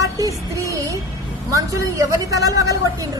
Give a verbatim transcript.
స్త్రీ మనుషులు ఎవరి తలలో పగలగొట్టిండ్రు.